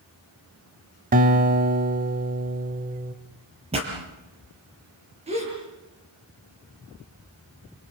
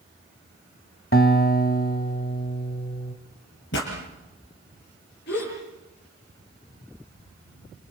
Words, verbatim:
(no speech)